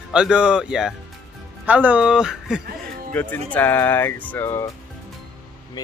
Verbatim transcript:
Although, yeah. Hello! Hello. Guten Tag. So,